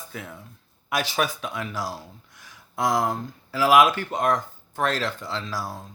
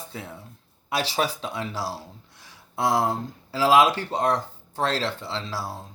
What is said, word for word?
them. I trust the unknown. Um, and a lot of people are afraid of the unknown.